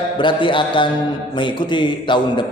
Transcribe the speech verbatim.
berarti akan mengikuti tahun depan.